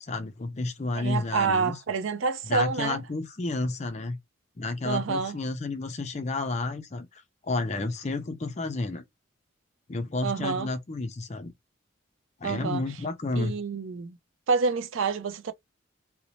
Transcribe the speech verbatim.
sabe? É a, Contextualizar a isso, dá apresentação, aquela né? confiança, né? Dá aquela Aham, confiança de você chegar lá e sabe, olha, eu sei o que eu tô fazendo, eu posso te aham, ajudar com isso, sabe? Aí é aham. muito bacana. E fazendo estágio, você tá.